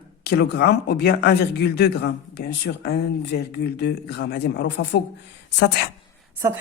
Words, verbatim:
كيلوغرام ou bien un virgule deux grammes. Bien sûr, un virgule deux grammes. هذه معروفة فوق سطح سطح